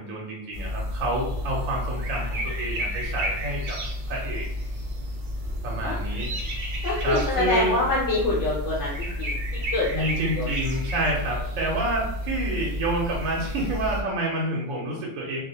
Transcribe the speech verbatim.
ยนต์จริงๆครับเขาเอาความทรงจำของตัวเองไปใส่ให้กับพระเอกประมาณนี้ก็คือแสดงว่ามันมีหุ่นยนต์ตัวนั้นจริงๆที่เกิดมีจริงๆใช่ครับแต่ว่าที่โยนกลับมาที่ว่าทำไมมันถึงผมรู้สึกตัวเอง